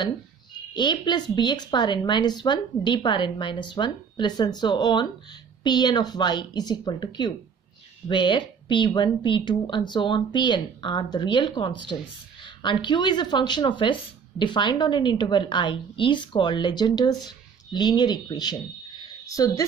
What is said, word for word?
a plus bx power n minus one, d power n minus one, plus and so on, Pn of y is equal to q, where p one, p two and so on Pn are the real constants and q is a function of s defined on an interval I is called Legendre's linear equation. So this